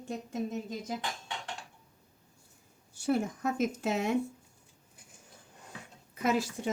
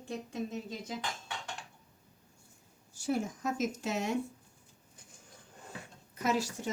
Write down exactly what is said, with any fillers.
Beklettim bir gece. Şöyle hafiften karıştıralım.